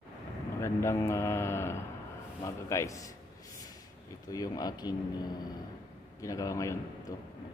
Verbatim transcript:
Magandang uh, umaga guys. Ito yung aking uh, ginagawa ngayon. Ito.